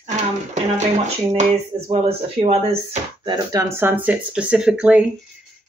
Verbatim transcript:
Um, and I've been watching theirs as well as a few others that have done sunset specifically.